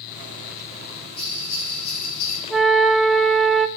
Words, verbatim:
(no speech)